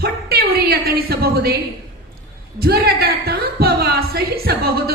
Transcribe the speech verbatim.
ಹೊಟ್ಟೆ ಉರಿಯ ತಣಿಸಬಹುದೇ? ಜ್ವರದ ತಾಪವ ಸಹಿಸಬಹುದು.